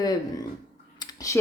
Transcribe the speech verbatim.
şey